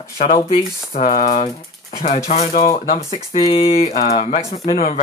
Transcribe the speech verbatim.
Shadow Beast, uh, Charizard number sixty, uh, maximum minimum